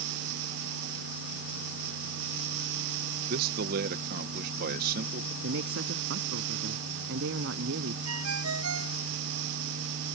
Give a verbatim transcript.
This the lad accomplished by a simple... They make such a fuss over them, and they are not nearly...